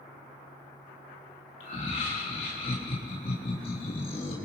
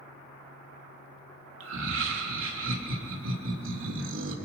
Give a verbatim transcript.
(no speech)